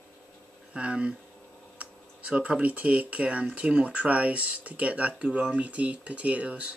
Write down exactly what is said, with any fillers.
Um, so it'll probably take um, two more tries to get that gourami to eat potatoes.